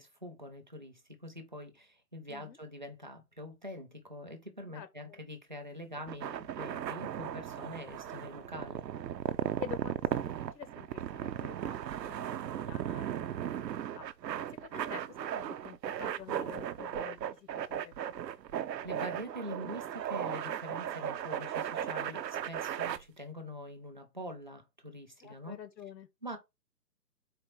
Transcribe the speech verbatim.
sfuggono i turisti, così poi il Mh-mh. viaggio diventa più autentico e ti permette Certo. anche di creare legami profondi con persone e storie locali. Mi chiedo quanto sia difficile sentirsi parte di una comunità italiana in un paese straniero. Secondo te cosa rende più complicato nell'incontro con i visitatori poi? Le barriere linguistiche e le differenze nei codici sociali spesso ci tengono in una bolla turistica, Certo, hai no? ragione. Ma